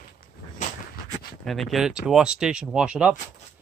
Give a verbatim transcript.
and then get it to the wash station, wash it up,